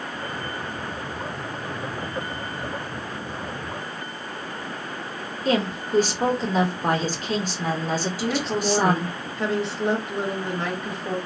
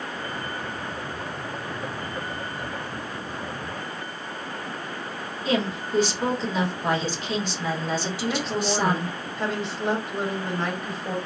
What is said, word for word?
Him who is spoken of by his kinsmen as a dutiful son, having slept little the night before